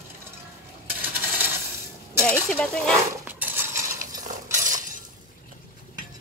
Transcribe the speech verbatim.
Ya, isi batunya.